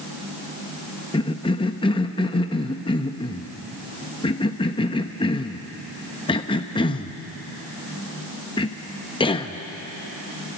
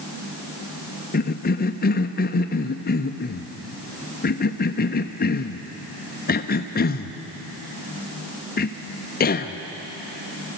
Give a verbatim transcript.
(no speech)